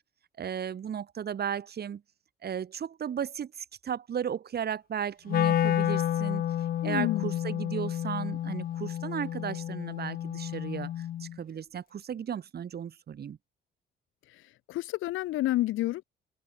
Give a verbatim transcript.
Eee, bu noktada belki, eee, çok da basit kitapları okuyarak belki bunu yapabilirsin. Eğer kursa gidiyorsan, hani, kurstan arkadaşlarınla belki dışarıya çıkabilirsin. Ya, kursa gidiyor musun? Önce onu sorayım. Kursa dönem dönem gidiyorum.